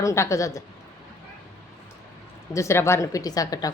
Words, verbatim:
काढून टाका, जात जा दुसऱ्या बारनं पिठी साखर टाक.